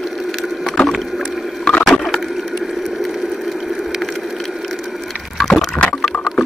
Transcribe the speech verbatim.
(no speech)